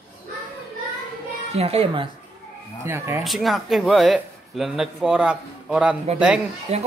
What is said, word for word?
Sing akeh ya, Mas? Sing akeh. Sing akeh wae. Lenek ora ora enteng.